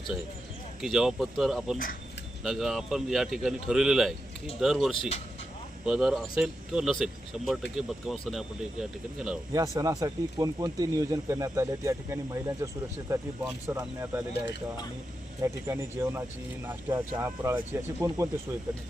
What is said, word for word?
आहे की जेव्हा पत्र आपण आपण या ठिकाणी ठरवलेलं आहे की दरवर्षी पदार असेल किंवा नसेल शंभर टक्के बदकम सण आपण या ठिकाणी घेणार आहोत. या सणासाठी कोणकोणते नियोजन करण्यात आले आहेत? या ठिकाणी महिलांच्या सुरक्षेसाठी बॉम्बसर आणण्यात आलेले आहेत आणि या ठिकाणी जेवणाची, नाश्ता, चहा, फराळाची अशी कोणकोणते सोयी करण्यात